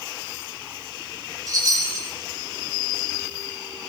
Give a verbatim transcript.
(no speech)